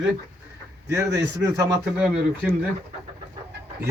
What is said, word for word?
Diğeri de ismini tam hatırlamıyorum kimdi.